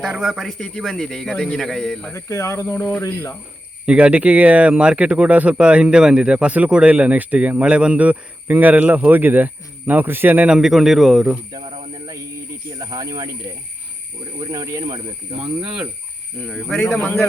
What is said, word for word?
ತರುವ ಪರಿಸ್ಥಿತಿ ಬಂದಿದೆ ಈಗ ತೆಂಗಿನಕಾಯಿ ಎಲ್ಲ. ಅದಕ್ಕೆ ಯಾರು ನೋಡುವವರು ಇಲ್ಲ. ಈಗ ಅಡಿಕೆಗೆ ಮಾರ್ಕೆಟ್ ಕೂಡ ಸ್ವಲ್ಪ ಹಿಂದೆ ಬಂದಿದೆ, ಫಸಲು ಕೂಡ ಇಲ್ಲ. ನೆಕ್ಸ್ಟಿಗೆ ಮಳೆ ಬಂದು ಪಿಂಗಾರೆಲ್ಲ ಹೋಗಿದೆ. ನಾವು ಕೃಷಿಯನ್ನೇ ನಂಬಿಕೊಂಡಿರುವವರು. ಮರವನ್ನೆಲ್ಲ ಈ ರೀತಿ ಎಲ್ಲ ಹಾನಿ ಮಾಡಿದ್ರೆ ಊರಿನವರು ಏನು ಮಾಡಬೇಕು? ಮಂಗಗಳು ವಿಪರೀತ ಮಂಗ